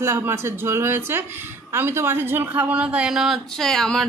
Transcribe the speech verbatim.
মাছের ঝোল হয়েছে। আমি তো মাছের ঝোল খাবো না, তাই না হচ্ছে আমার